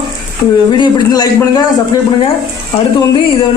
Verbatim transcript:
Video பிடிச்சி like பண்ணுங்கள், subscribe பண்ணுங்கள். அடுத்து வந்து இதை